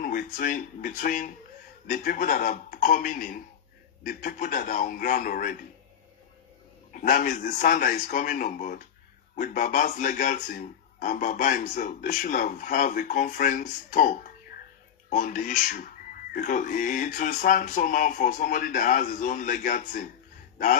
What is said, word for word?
between between the people that are coming in, the people that are on ground already. That means the son that is coming on board with Baba's legal team and Baba himself, they should have have a conference talk on the issue, because it will sound somehow for somebody that has his own legal team, that